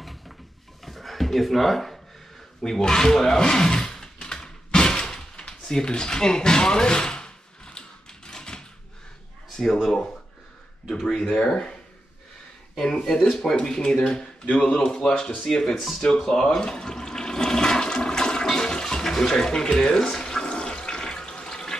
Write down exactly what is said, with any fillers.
If not, we will pull it out, see if there's anything on it. See a little debris there. And at this point, we can either do a little flush to see if it's still clogged, which I think it is.